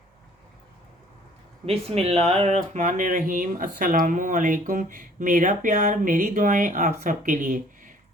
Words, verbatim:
बिस्मिल्लाहिर्रहमानिर्रहीम। अस्सलामुअलैकुम। मेरा प्यार मेरी दुआएं आप सबके लिए।